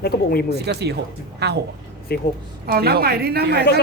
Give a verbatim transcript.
แล้วก็บวกมีหมื่นสี่ก็สี่หกห้าหกสี่หกเอาน้ำใหม่ดิน้ำใหม่